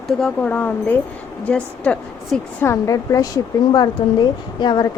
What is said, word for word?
కూడా ఉంది. Just six hundred plus shipping పడుతుంది. ఎవరికి